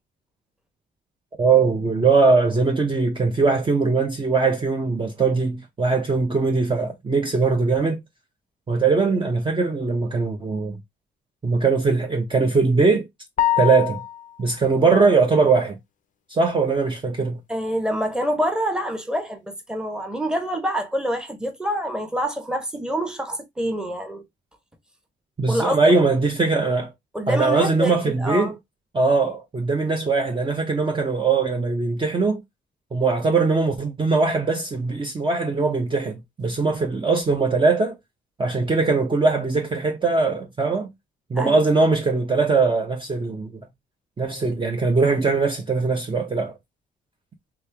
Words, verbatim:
اه، واللي هو زي ما تقولي كان في واحد فيهم رومانسي، واحد فيهم بلطجي، واحد فيهم كوميدي، فميكس برضه جامد. هو تقريبا انا فاكر لما كانوا لما كانوا في الح... كانوا في البيت ثلاثة، بس كانوا بره يعتبر واحد، صح ولا انا مش فاكر؟ آه لما كانوا بره لا مش واحد، بس كانوا عاملين جدول بقى كل واحد يطلع ما يطلعش في نفس اليوم الشخص التاني يعني. بس ولا ما ايوه، ما قصدك دي الفكره. انا قدام انا قصدي الناس ان هم في اكيد اه. البيت. اه، قدام الناس واحد. انا فاكر ان هم كانوا اه لما بيمتحنوا، هم يعتبر ان هم المفروض هم واحد بس باسم واحد اللي هو بيمتحن، بس هم في الاصل هم ثلاثه. عشان كده كانوا كل واحد بيذاكر حته، فاهمه؟ انما قصدي ان هو مش كانوا ثلاثه نفس ال... نفس ال... يعني كانوا بيروحوا يمتحنوا نفس الثلاثه في نفس الوقت، لا.